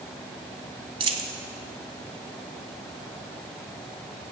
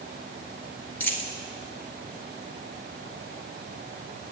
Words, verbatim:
(no speech)